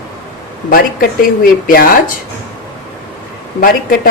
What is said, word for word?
बारीक कटे हुए प्याज, बारीक कटा